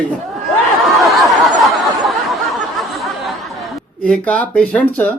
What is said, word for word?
एका पेशंटचं